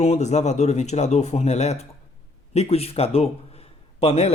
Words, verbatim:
ondas, lavadora, ventilador, forno elétrico, liquidificador, panela